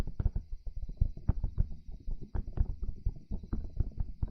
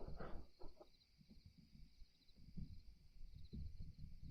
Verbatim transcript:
(no speech)